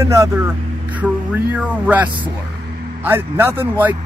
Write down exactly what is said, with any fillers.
Another career wrestler. I, nothing like